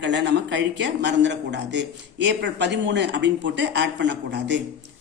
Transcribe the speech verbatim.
நம்ம கழிக்க மறந்துடக்கூடாது. ஏப்ரல் பதிமூணு அப்படின்னு போட்டு ஆட் பண்ணக்கூடாது.